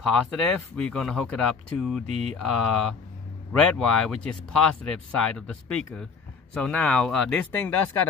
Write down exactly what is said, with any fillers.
positive, we're going to hook it up to the uh, red wire, which is positive side of the speaker. So now uh, this thing does got a